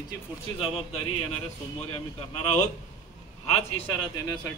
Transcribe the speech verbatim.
त्याची पुढची जबाबदारी येणाऱ्या सोमवारी आम्ही करणार आहोत. हाच इशारा देण्यासाठी